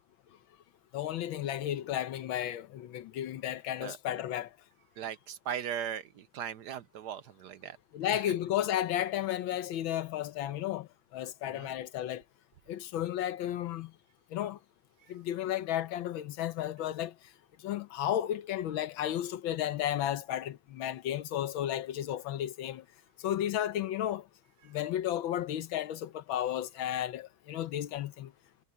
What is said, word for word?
The only thing like he'll climbing by giving that kind of Uh, spider web. like spider climbing up the wall, something like that. Like because at that time when I see the first time, you know, uh, Mm. Spider-Man itself, like it's showing like um, you know, it giving like that kind of intense message to us. Like it's showing how it can do. Like I used to play that time as Spider-Man games also, like which is oftenly same. So these are things, you know, when we talk about these kind of superpowers and you know these kind of things.